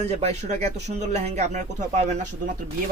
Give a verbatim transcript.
যে বাইশশো টাকা এত সুন্দর লেহেঙ্গা আপনারা কোথাও পাবেন না, শুধুমাত্র বিয়ে